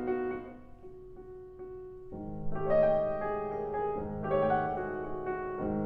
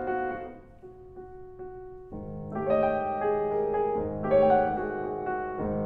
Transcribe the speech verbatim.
(no speech)